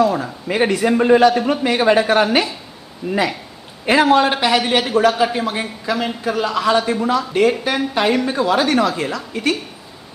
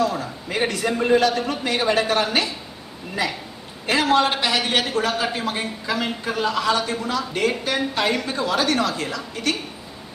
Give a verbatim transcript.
ඕන. මේක ඩිසෙම්බර් වෙලා තිබුණොත් මේක වැඩ කරන්නේ නැහැ. එහෙනම් ඔයාලට පැහැදිලි ඇති ගොඩක් කට්ටිය මගෙන් කමෙන්ට් කරලා අහලා තිබුණා date and time එක වරදිනවා කියලා. ඉතින්